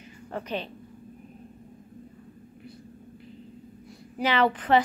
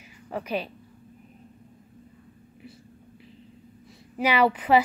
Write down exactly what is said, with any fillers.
Okay. Now press